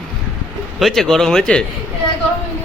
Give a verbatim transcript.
হয়েছে গরম হয়েছে?